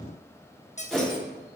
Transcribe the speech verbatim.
(no speech)